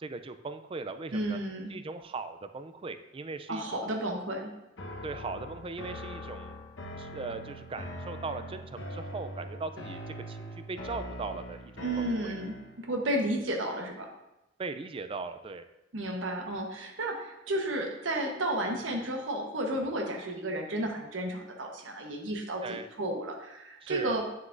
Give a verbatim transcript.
这个就崩溃了，为什么呢？是一嗯。种好的崩溃，因为是哦，一种好的崩溃。对，好的崩溃，因为是一种是呃，就是感受到了真诚之后，感觉到自己这个情绪被照顾到了的一种崩溃。嗯，不被理解到了是吧？被理解到了，对。明白，嗯。那就是在道完歉之后，或者说如果假设一个人真的很真诚地道歉了，也意识到自己的哎，错误了，这是。个